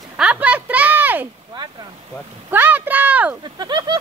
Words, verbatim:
Ah, pues tres. Cuatro. Cuatro. Cuatro.